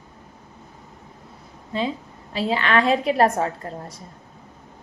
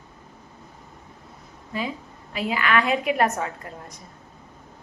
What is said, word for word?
હે અહીંયા આ હેર કેટલા શોર્ટ કરવા છે?